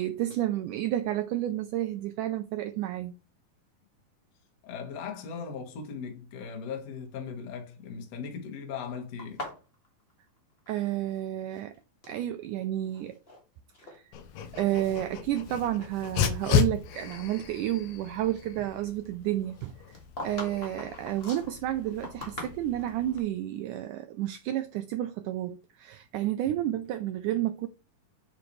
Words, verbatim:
تسلم ايدك على كل النصايح دي، فعلا فرقت معايا. آه، بالعكس، ده انا مبسوط انك آه، بدأت تهتم بالاكل. مستنيكي تقولي لي بقى عملتي ايه. آه ايوه يعني. آه اكيد طبعا هقول لك انا عملت ايه، وهحاول كده اظبط الدنيا. آه آه، وانا بسمعك دلوقتي حسيت ان انا عندي آه مشكلة في ترتيب الخطوات. يعني دايما ببدأ من غير ما اكون